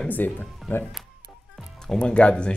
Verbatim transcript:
camiseta, né? Um mangá desenho